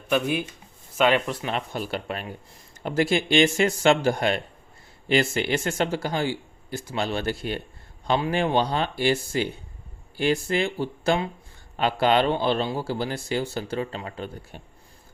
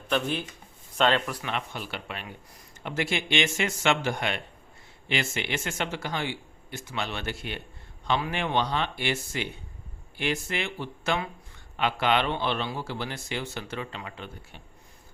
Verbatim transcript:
तभी सारे प्रश्न आप हल कर पाएंगे। अब देखिए ऐसे शब्द है, ऐसे ऐसे शब्द कहाँ इस्तेमाल हुआ, देखिए हमने वहाँ ऐसे ऐसे उत्तम आकारों और रंगों के बने सेब, संतरे और टमाटर देखे।